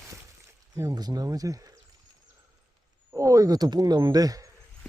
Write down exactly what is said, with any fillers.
이건 무슨 나무지? 어, 이것도 뽕나무인데